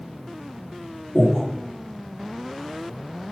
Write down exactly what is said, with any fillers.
Hugo.